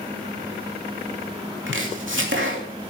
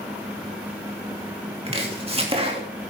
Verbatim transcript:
(no speech)